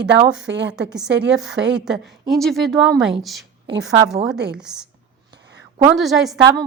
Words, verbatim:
da oferta que seria feita individualmente em favor deles. Quando já estavam